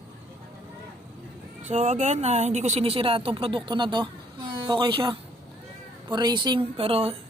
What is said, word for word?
So again, uh, hindi ko sinisira itong produkto na to. Okay siya for racing, pero